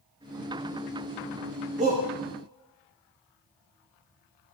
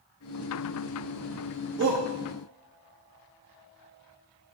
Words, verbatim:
(no speech)